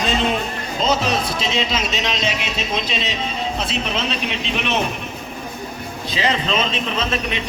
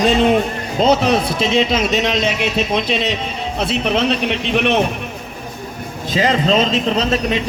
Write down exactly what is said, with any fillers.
ਨੂੰ ਬਹੁਤ ਸੁਚੱਜੇ ਢੰਗ ਦੇ ਨਾਲ ਲੈ ਕੇ ਇੱਥੇ ਪਹੁੰਚੇ ਨੇ। ਅਸੀਂ ਪ੍ਰਬੰਧਕ ਕਮੇਟੀ ਵੱਲੋਂ ਸ਼ਹਿਰ ਫਲੋਰ ਦੀ ਪ੍ਰਬੰਧਕ ਕਮੇਟੀ